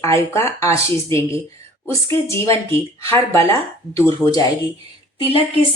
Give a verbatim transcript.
आयु का आशीष देंगे। उसके जीवन की हर बला दूर हो जाएगी। तिलक के